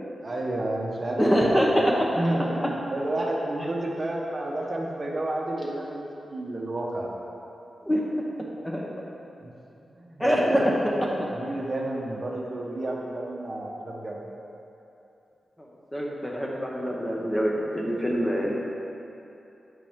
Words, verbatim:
ايوه مش عارف. الواحد من كتر ما دخل في جو عادل امام نسي الواقع. هنيدي دايما برضه ليه افلام افلام جامده. كنت بحب احمد عبد العزيز أوي، كان ليه فيلم